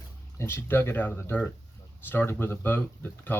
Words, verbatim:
and she dug it out of the dirt. Started with a boat that cost